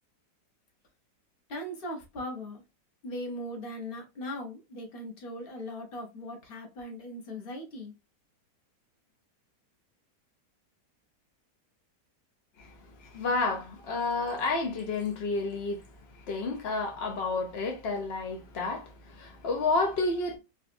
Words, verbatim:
Tons of power, way more than no- now. They controlled a lot of what happened in society. Wow, uh, I didn't really think uh, about it uh, like that. What do you